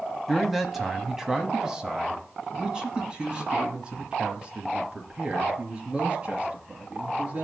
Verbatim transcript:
During that time he tried to decide which of the two statements of accounts that he had prepared he was most justified in presenting.